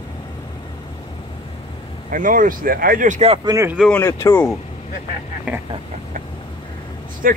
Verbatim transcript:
I noticed that. I just got finished doing it too. Stick